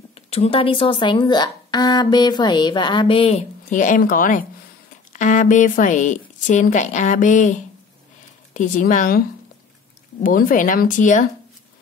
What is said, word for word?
chúng ta đi so sánh giữa a bê phẩy và a bê thì các em có này, a bê phẩy trên cạnh a bê thì chính bằng bốn phẩy năm chia